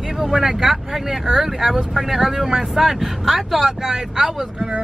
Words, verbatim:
Even when I got pregnant early, I was pregnant early with my son. I thought, guys, I was gonna